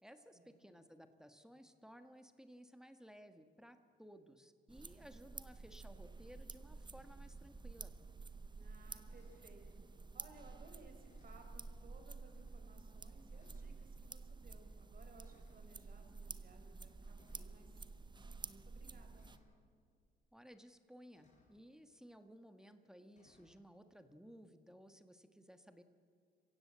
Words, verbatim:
Essas pequenas adaptações tornam a experiência mais leve para todos e ajudam a fechar o roteiro de uma forma mais tranquila. Ah, perfeito. Olha, eu adorei esse papo, todas as informações e as dicas que você deu. Agora eu acho que planejar as minhas viagens vai ficar bem mais simples. Muito obrigada. Ora, disponha. E se em algum momento aí surgir uma outra dúvida ou se você quiser saber